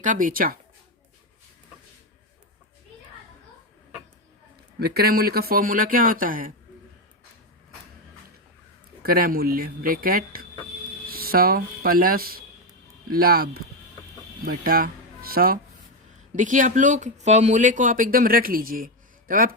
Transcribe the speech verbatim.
का बेचा, विक्रय मूल्य का फॉर्मूला क्या होता है, क्रय मूल्य ब्रैकेट सौ प्लस लाभ बटा सौ। देखिए आप लोग फॉर्मूले को आप एकदम रट लीजिए, तब आप